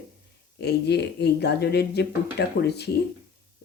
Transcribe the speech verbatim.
এই যে এই গাজরের যে পুরটা করেছি